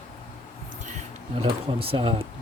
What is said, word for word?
ทำความสะอาด